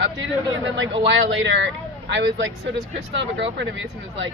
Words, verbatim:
updated me, and then like a while later I was like, so does Crystal have a girlfriend? And Mason was like,